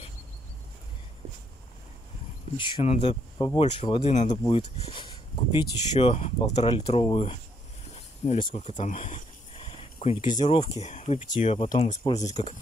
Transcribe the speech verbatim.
Еще надо побольше воды, надо будет купить еще полтора литровую, ну или сколько там, какой-нибудь газировки, выпить ее, а потом использовать как